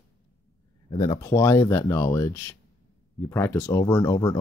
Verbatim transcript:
and then apply that knowledge. You practice over and over and over.